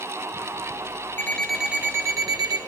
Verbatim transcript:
(no speech)